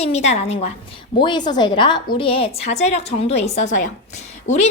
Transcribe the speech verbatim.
입니다 라는 거야. 뭐에 있어서 얘들아? 우리의 자제력 정도에 있어서요. 우리